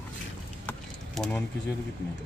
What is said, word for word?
One one की jail कितनी?